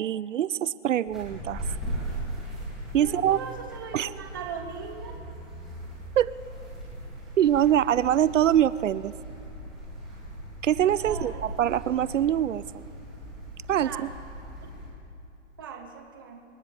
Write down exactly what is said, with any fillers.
Y esas preguntas. Y ese, o sea, además de todo me ofendes. ¿Qué se necesita para la formación de un hueso? Calcio. Claro, calcio, claro.